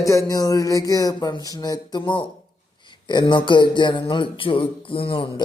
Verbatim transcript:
ആയിരത്തി അഞ്ഞൂറിലേക്ക് പെൻഷൻ എത്തുമോ എന്നൊക്കെ ജനങ്ങൾ ചോദിക്കുന്നുണ്ട്.